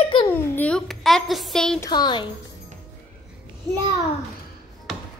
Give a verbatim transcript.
Like a nuke at the same time. Yeah.